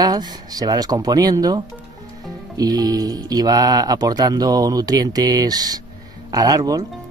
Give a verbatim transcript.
se va descomponiendo y, y va aportando nutrientes al árbol.